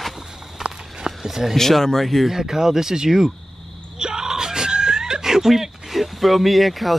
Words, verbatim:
Is that him? You shot him right here. Yeah, Kyle, this is you. We, bro, me and Kyle